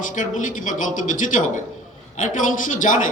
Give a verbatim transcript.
সংস্কার বলি কিংবা গন্তব্যে যেতে হবে, আর একটা অংশ জানে